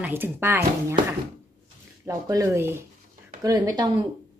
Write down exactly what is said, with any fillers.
ไหนถึงป้ายอะไรเงี้ยค่ะเราก็เลยก็เลยไม่ต้อง